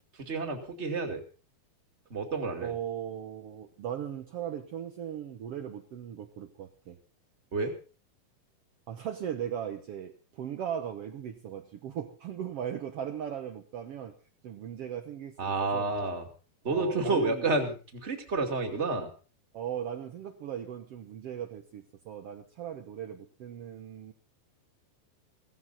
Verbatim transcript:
둘 중에 하나 포기해야 돼. 그럼 어떤 걸 할래? 어, 나는 차라리 평생 노래를 못 듣는 걸 고를 것 같아. 왜? 아, 사실 내가 이제 본가가 외국에 있어가지고 한국 말고 다른 나라를 못 가면 좀 문제가 생길 수 있어서 아, 너는 어, 좀 나는 약간 좀 크리티컬한 상황이구나. 어, 나는 생각보다 이건 좀 문제가 될 수 있어서 나는 차라리 노래를 못 듣는